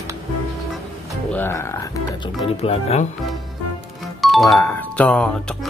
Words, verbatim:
Wah, kita coba di belakang. Wah, cocok.